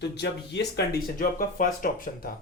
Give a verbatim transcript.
तो जब ये कंडीशन जो आपका फर्स्ट ऑप्शन था